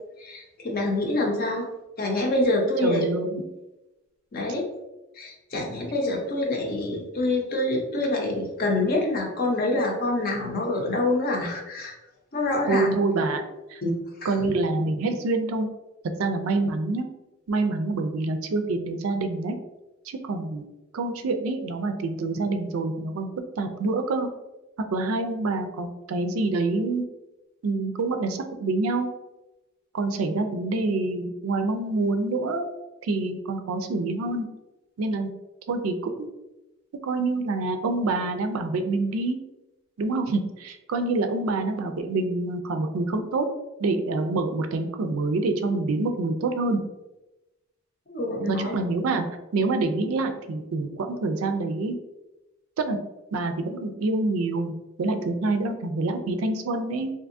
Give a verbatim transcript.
Thì bà nghĩ làm sao? Chả nhẽ bây giờ tôi Trời lại ơi! đấy, chả nhẽ bây giờ tôi lại tôi tôi tôi lại cần biết là con đấy là con nào, nó ở đâu nữa à? Nó rõ Ôi ràng. thôi bà ạ, coi như là mình hết duyên thôi. Thật ra là may mắn nhá. May mắn là bởi vì là chưa tiến đến gia đình đấy. Chứ còn câu chuyện ấy, nó mà tiến tới gia đình rồi thì nó còn phức tạp nữa cơ. Hoặc là hai ông bà có cái gì đấy ừ, cũng gọi là xác định với nhau. Còn xảy ra vấn đề ngoài mong muốn nữa thì còn khó xử lý hơn. Nên là thôi thì cũng cũng coi như là ông bà đang bảo vệ mình đi, đúng không? Coi như là ông bà đang bảo vệ mình ờ, khỏi một người không tốt để ờ, mở một cánh cửa mới để cho mình đến một người tốt hơn. Ừ, Nói chung là nó nếu mà nếu mà để nghĩ lại thì từ quãng thời gian đấy, tức là bà thì vẫn còn yêu nhiều, với lại thứ hai nữa là cảm thấy lãng phí thanh xuân ấy.